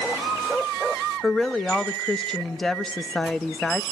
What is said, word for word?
For really all the Christian Endeavor societies I've